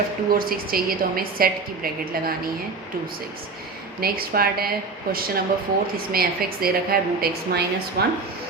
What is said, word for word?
To और six चाहिए तो हमें सेट की ब्रैकेट लगानी है टू सिक्स। नेक्स्ट पार्ट है क्वेश्चन नंबर फोर्थ, इसमें एफ एक्स दे रखा है रूट एक्स माइनस वन।